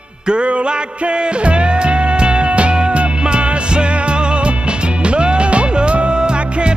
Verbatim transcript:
Girl, I can't help